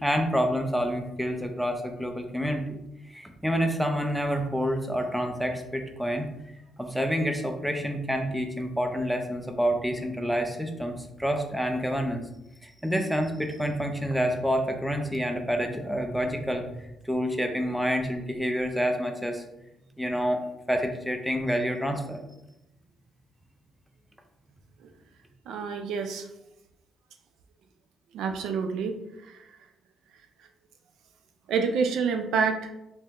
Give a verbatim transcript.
and problem solving skills across a global community. Even if someone never holds or transacts Bitcoin, observing its operation can teach important lessons about decentralized systems, trust, and governance. In this sense, Bitcoin functions as both a currency and a pedagogical tool shaping minds and behaviors as much as you know facilitating value transfer. Uh, yes, absolutely. Educational impact.